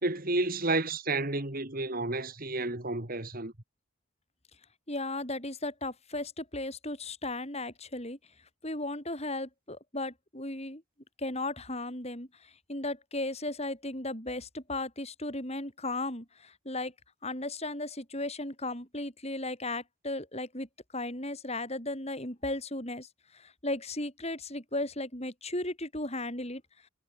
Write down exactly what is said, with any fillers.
It feels like standing between honesty and compassion. Yeah, that is the toughest place to stand actually. We want to help, but we cannot harm them. In that cases, I think the best path is to remain calm, like understand the situation completely, like act uh, like with kindness rather than the impulsiveness. Like secrets requires like maturity to handle it.